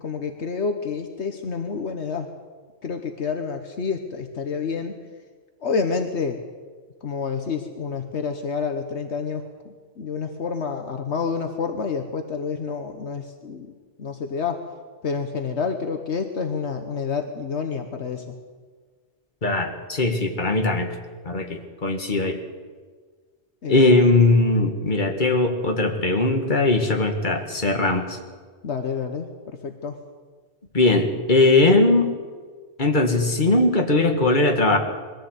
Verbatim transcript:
como que creo que esta es una muy buena edad. Creo que quedarme así est- estaría bien. Obviamente, como vos decís, uno espera llegar a los treinta años de una forma, armado de una forma, y después tal vez no, no, es, no se te da. Pero en general creo que esta es una, una edad idónea para eso. Claro, sí, sí, para mí también. La verdad que coincido ahí. Excelente. Em, mira, te hago otra pregunta y ya con esta cerramos. Dale, dale, perfecto. Bien, em, entonces, si nunca tuvieras que volver a trabajar,